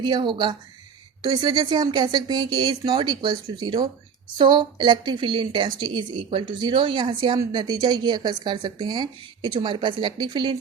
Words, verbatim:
दिया होगा। तो इस वजह से हम कह सकते हैं कि A is not equals to zero, so electric field intensity is equal to zero. यहाँ से हम नतीजा ये अखज़ कर सकते हैं कि जो हमारे पास इलेक्ट्रिक फील्ड